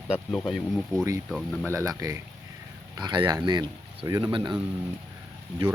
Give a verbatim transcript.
tatlo kayong umupo rito na malalaki, kakayanin. So yun naman ang